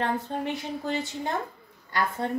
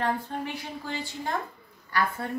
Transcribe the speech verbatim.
transformation করেছিলাম affirmation